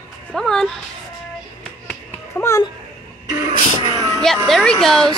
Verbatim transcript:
Come on. Come on. Yep, there he goes.